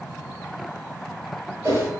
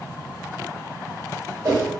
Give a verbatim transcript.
(no speech)